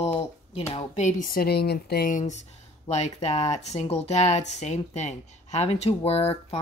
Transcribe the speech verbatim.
you know, babysitting and things like that. Single dads, same thing. Having to work,